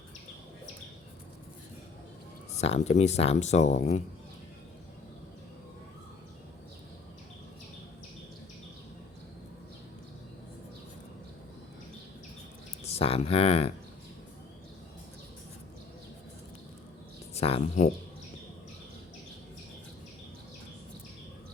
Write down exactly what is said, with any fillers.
สามจะมีสามสองสามห้าสามหก